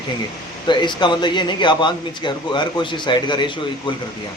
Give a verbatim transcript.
देखेंगे। तो इसका मतलब ये नहीं कि आप आंख मीच के हर को हर कोई चीज़ साइड का रेशो इक्वल कर दिया।